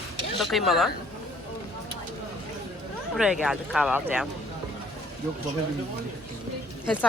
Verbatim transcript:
Bu da kıymalı. Buraya geldik kahvaltıya. Yok baba. Hesap